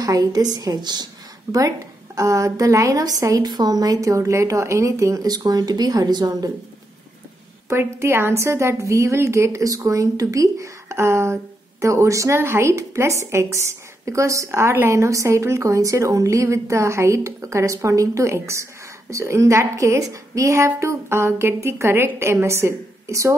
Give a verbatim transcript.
height is h, but uh, the line of sight for my theodolite or anything is going to be horizontal. But the answer that we will get is going to be uh, the original height plus x, because our line of sight will coincide only with the height corresponding to x. So in that case, we have to uh, get the correct M S L. So